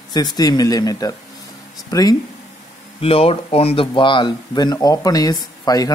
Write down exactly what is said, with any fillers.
sixty millimeters. Spring load on the valve when open is five hundred